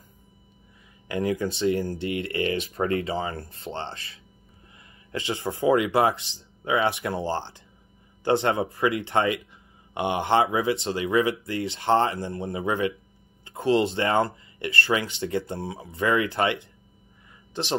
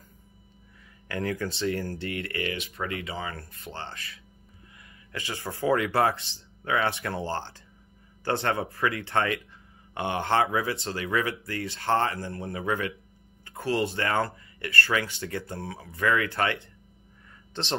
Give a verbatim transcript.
And you can see indeed is pretty darn flush. It's just for forty bucks, they're asking a lot. It does have a pretty tight uh, hot rivet, so they rivet these hot, and then when the rivet cools down, it shrinks to get them very tight. Just a